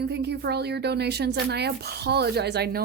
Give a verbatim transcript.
Thank you for all your donations, and I apologize. I know